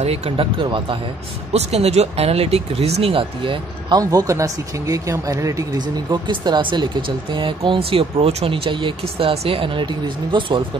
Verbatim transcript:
conduct करवाता है, उसके अंदर जो एनालिटिक रीजनिंग आती है, हम वो करना सीखेंगे कि हम एनालिटिक रीजनिंग को किस तरह से लेके चलते हैं, कौन सी अप्रोच होनी चाहिए, किस तरह से एनालिटिक रीजनिंग को सॉल्व करना